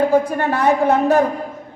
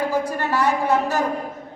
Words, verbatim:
వచ్చిన నాయకులందరూ